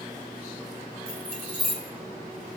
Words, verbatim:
(no speech)